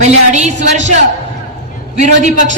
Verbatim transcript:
पहिले अडीच वर्ष विरोधी पक्ष